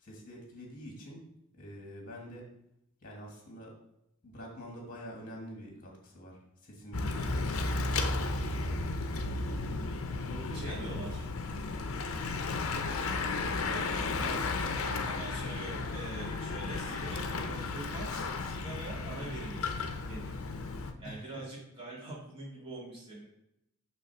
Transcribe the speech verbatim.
sesi de etkilediği için e, ben de yani aslında bırakmamda bayağı önemli bir katkısı var sesimin. Söylüyorlar. Hemen söylüyorum. Ee, şöyle durmaz, sigaraya ara verilmiş. Yani birazcık galiba bunun gibi olmuş senin.